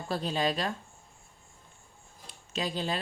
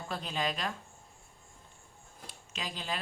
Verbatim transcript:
आपका कहलाएगा, क्या कहलाएगा,